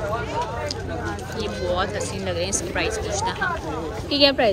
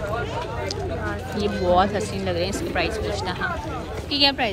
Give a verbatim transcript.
ये बहुत हसीन लग रहे हैं। इसका प्राइस पूछना। हाँ, कि क्या प्राइस